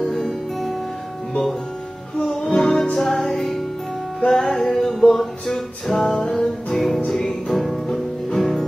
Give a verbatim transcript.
หมดหัวใจแพ้หมดทุกทางจริงๆ